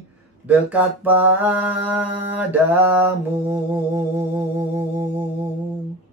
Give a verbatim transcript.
dekat padamu.